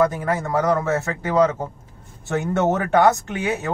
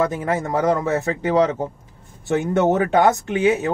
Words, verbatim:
பார்த்தீங்கன்னா இந்த மாதிரி தான் ரொம்ப எஃபெக்டிவாக இருக்கும். ஸோ இந்த ஒரு டாஸ்க்லேயே